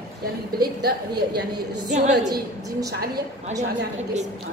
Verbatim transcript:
يعني البليك ده هي يعني الصوره دي دي مش عاليه مش عاليه عن الجسم.